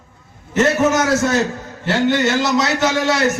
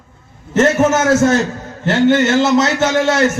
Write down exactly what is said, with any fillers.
एक होणार आहे साहेब, यांना यांना माहित आलेलं आहे.